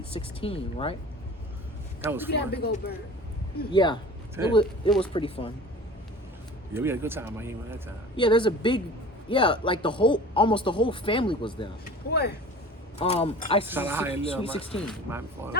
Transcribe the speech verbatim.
sixteen, right? That was Look fun. Look at that big old bird. Mm. Yeah, it was, it was pretty fun. Yeah, we had a good time. I ain't that time. Yeah, there's a big, yeah, like the whole, almost the whole family was there. Where? Um, I Sweet sixteen. My, my